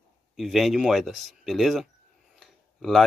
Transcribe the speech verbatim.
e vende moedas, beleza? Lá